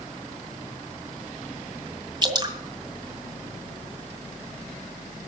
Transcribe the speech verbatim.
(no speech)